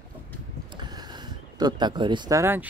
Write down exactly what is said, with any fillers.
Тут такой ресторанчик.